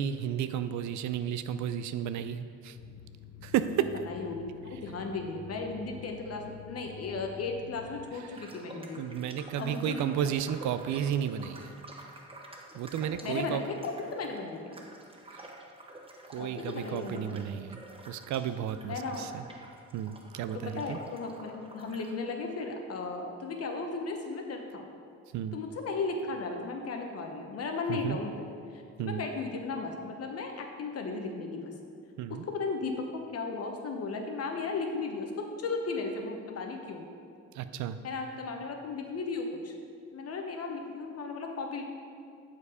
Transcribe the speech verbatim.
Hindi composition English composition बनाई है। ध्यान भी नहीं, मैं हिंदी टेंथ क्लास में नहीं एट्थ क्लास में छोड़ चुकी थी मैंने मैंने कभी कोई कंपोजिशन कॉपीज ही नहीं बनाई है। वो तो मैंने कोई कॉपी कोई कभी कॉपी नहीं बनाई है, उसका भी बहुत मस्त है। क्या बता रहे थे? हम लिखने लगे, फिर तुम्हें क्या हुआ, मेरे सिर में दर्द था तो मुझसे नहीं लिखा जा रहा था, मैं क्या लिखवा रही हूँ, मेरा मन नहीं था। मैं बैठी हुई थी अपना मस्त, मतलब मैं एक्टिंग कर रही थी लिखने की बस। उसको पता नहीं दीपक को क्या हुआ, उसने बोला कि मैम यार लिख नहीं रही, उसको चुल थी मेरे से, पता नहीं क्यों। अच्छा, मैंने तो मैम ने बोला तुम लिख नहीं रही हो कुछ, मैंने बोला नहीं मैम लिख रही हूँ, मैंने बोला कॉपी